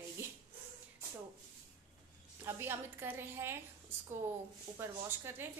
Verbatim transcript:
जाएगी। तो अभी अमित कर रहे हैं, उसको ऊपर वॉश कर रहे हैं।